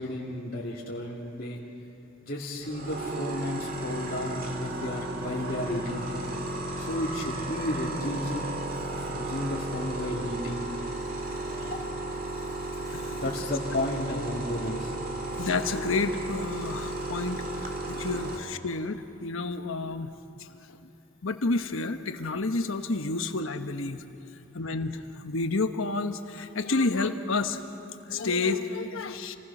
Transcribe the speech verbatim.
in the restaurant, they just see the phone and scroll down if they are, while they are eating. So it should be reducing using the phone while eating. That's the point of components. That's a great uh, point that you have shared. You know, um, but to be fair, technology is also useful, I believe. I mean, video calls actually help us stay